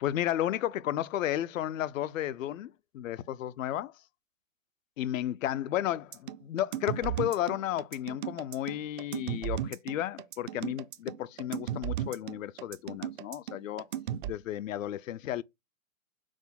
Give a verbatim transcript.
Pues mira, lo único que conozco de él son las dos de Dune, de estas dos nuevas. Y me encanta. Bueno, no, creo que no puedo dar una opinión como muy objetiva, porque a mí de por sí me gusta mucho el universo de Dunas, ¿no? O sea, yo desde mi adolescencia